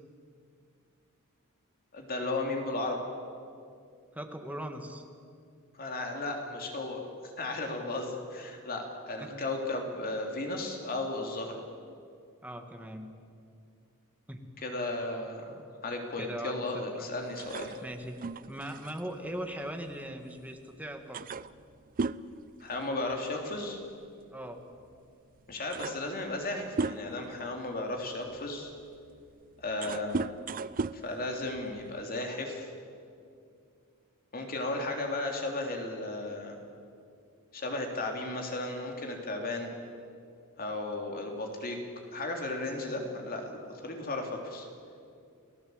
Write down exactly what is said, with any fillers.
ده اللي هو مين بالعربي؟ كوكب اورانوس. انا لا مش هو عارف الباص. لا كان كوكب آه، فينوس او الزهرة. اه تمام. كده عليك كده بوينت. واحد يلا صفر اسألني سؤال. ماشي. ما ما هو ايه هو الحيوان اللي مش بيستطيع القفز؟ حيوان ما بيعرفش يقفز؟ اه. مش عارف بس لازم يبقى زاحف، يعني ادام حيوان ما بيعرفش يقفز آه فلازم يبقى زاحف. ممكن اقول حاجة بقى شبه ال شبه التعابين مثلا، ممكن التعبان او البطريق، حاجة في الرينج ده. لا البطريق بتعرف تقفز.